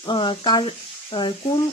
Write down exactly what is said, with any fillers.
কার কোন